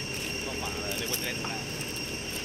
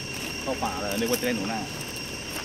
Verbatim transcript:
เข้าป่าเลยเรียกว่าจะเล่นตรงหน้า